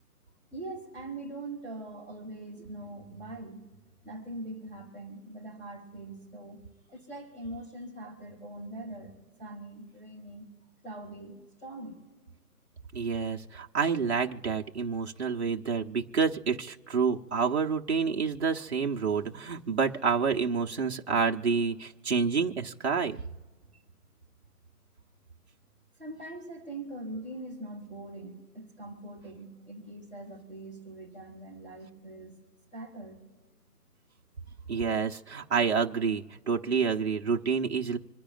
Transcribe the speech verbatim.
Yes, and we don't uh, always know why. Nothing big happened, but the heart feels slow. It's like emotions have their own weather: sunny, rainy, cloudy, stormy. Yes, I like that emotional weather because it's true. Our routine is the same road, but our emotions are the changing sky. Sometimes I think a routine is not boring, it's comforting. It gives us a place to return when life feels scattered. Yes, I agree. Totally agree. Routine is